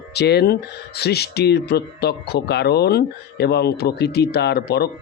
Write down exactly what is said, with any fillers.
হচ্ছেন সৃষ্টির প্রত্যক্ষ কারণ এবং প্রকৃতি তার পরোক্ষ